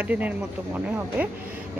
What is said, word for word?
গার্ডেনের মতো মনে হবে।